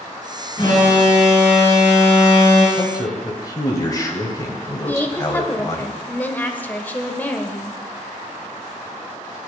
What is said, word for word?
That's a peculiar shrieking from The those ape palate discovered flying. this and then asked her if she would marry him.